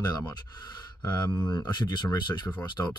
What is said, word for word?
know that much. Um, I should do some research before I start